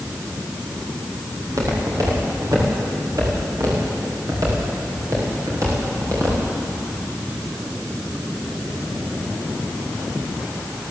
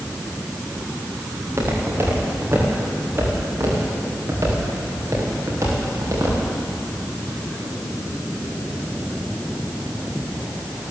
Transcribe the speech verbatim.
(no speech)